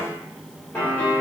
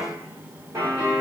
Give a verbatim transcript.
(no speech)